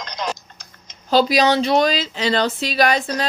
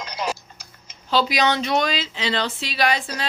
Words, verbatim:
Hope y'all enjoyed, and I'll see you guys in the next